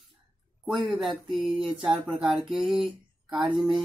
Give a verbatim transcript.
कोई भी व्यक्ति ये चार प्रकार के ही कार्य में